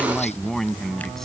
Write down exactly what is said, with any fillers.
The light warned him that